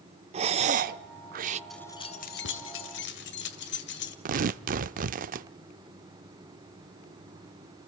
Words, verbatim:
(no speech)